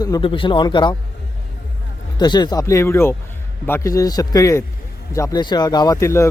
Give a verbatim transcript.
Notification on करा. तसेच आपले हे व्हिडिओ बाकीचे शेतकरी आहेत जे आपल्या गावातील